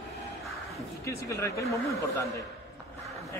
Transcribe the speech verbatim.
Quiere decir que el radicalismo es muy importante.